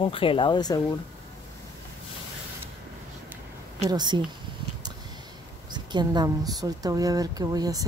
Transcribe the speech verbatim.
congelado de seguro. Pero sí, pues aquí andamos. Ahorita voy a ver qué voy a hacer.